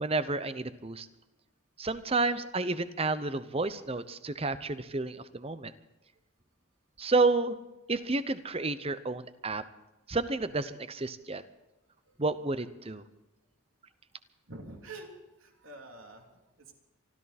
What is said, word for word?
whenever I need a boost. Sometimes I even add little voice notes to capture the feeling of the moment. So, if you could create your own app, something that doesn't exist yet, what would it do? Uh, it's